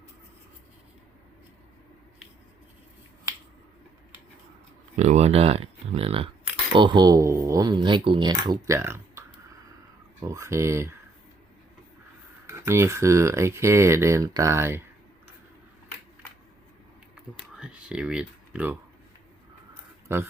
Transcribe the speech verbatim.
หรือว่าได้เนี่ยนะโอ้โหมึงให้กูแงะทุกอย่างโอเคนี่คือไอ้เข้เดินตายชีวิตดูก็